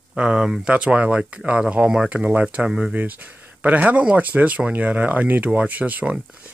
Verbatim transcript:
Um, that's why I like uh, the Hallmark and the Lifetime movies. But I haven't watched this one yet. I, I need to watch this one.